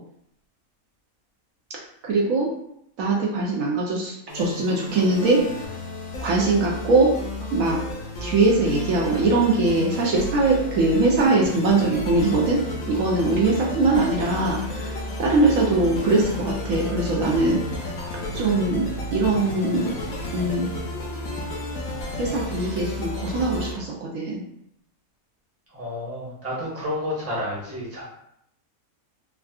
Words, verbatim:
그리고 나한테 관심 안 가졌 줬으면 좋겠는데 관심 갖고 막 뒤에서 얘기하고 이런 게 사실 사회 그 회사의 전반적인 분위기거든. 이거는 우리 회사뿐만 아니라 다른 회사도 그랬을 것 같아. 그래서 나는 좀 이런 음, 회사 분위기에서 좀 벗어나고 싶었었거든. 어, 나도 그런 거 잘 알지. 자,